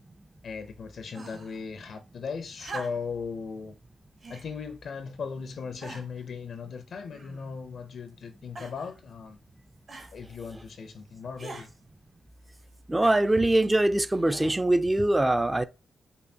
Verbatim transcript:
uh, the conversation that we have today. So I think we can follow this conversation maybe in another time. I don't know what you to think about. Um, if you want to say something more, maybe. No, I really enjoyed this conversation with you. Uh, I